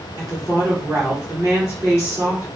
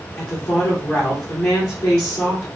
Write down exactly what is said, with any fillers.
at the thought of Ralph, the man's face softened.